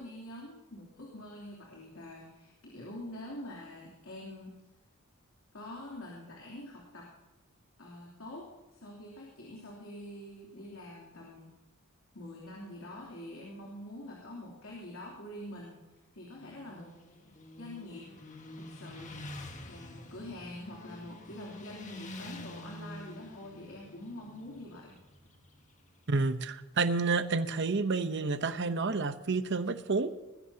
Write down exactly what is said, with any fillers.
nhen nhóm một ước mơ như vậy, và kiểu nếu mà em có nền tảng học tập uh, tốt sau khi phát triển, sau khi đi làm tầm mười năm gì đó, thì em mong muốn là có một cái gì đó của riêng mình, thì có thể đó là một doanh nghiệp thực sự, một cửa hàng, hoặc là một chỉ là một doanh nghiệp bán đồ online gì đó thôi, thì em cũng mong muốn như vậy. Ừ, anh anh thấy bây giờ người ta hay nói là phi thương bất phú,